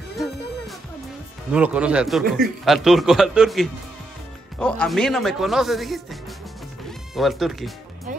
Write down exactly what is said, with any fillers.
No lo conoce al turco. Al turco, al turqui. Oh, a mí no me conoces, dijiste. O al turqui.